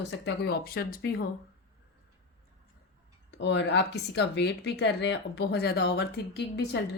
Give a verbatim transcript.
हो सकता है कोई ऑप्शंस भी हो, और आप किसी का वेट भी कर रहे हैं और बहुत ज़्यादा ओवर थिंकिंग भी चल रही